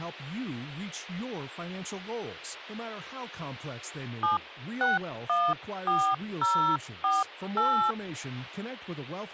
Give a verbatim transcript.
help you reach your financial goals, no matter how complex they may be. Real wealth requires real solutions. For more information, connect with a wealth